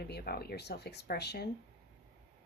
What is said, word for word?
to be about your self-expression.